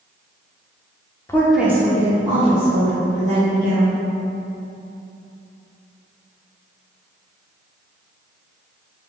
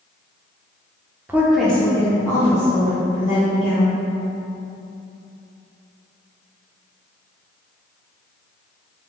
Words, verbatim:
Portraits would get almost old like, you know,